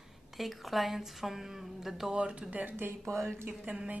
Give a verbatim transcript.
take clients from the door to their table, give them